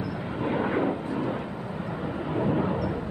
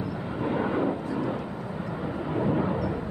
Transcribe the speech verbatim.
(no speech)